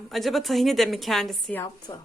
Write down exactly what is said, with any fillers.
Acaba tahini de mi kendisi yaptı?